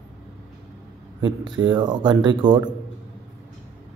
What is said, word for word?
with uh, country code